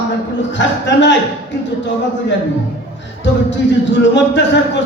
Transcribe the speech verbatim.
আমরা কোনো খাস্তা নাই, কিন্তু তবা করে যাবি। তবে তুই যে জুলুম অত্যাচার